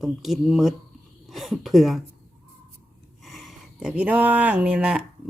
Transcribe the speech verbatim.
ต้องกินหมดเผือกแต่พี่น้องนี่ละ